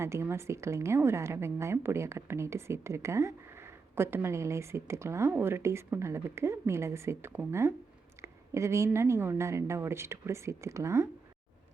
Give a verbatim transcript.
அதிகமாக சேர்க்கலைங்க. ஒரு அரை வெங்காயம் பொடியாக கட் பண்ணிவிட்டு சேர்த்துருக்கேன். கொத்தமல்லி இலையை சேர்த்துக்கலாம். ஒரு டீஸ்பூன் அளவுக்கு மிளகு சேர்த்துக்கோங்க. இது வேணுன்னா நீங்கள் ஒன்றா ரெண்டாக உடைச்சிட்டு கூட சேர்த்துக்கலாம்.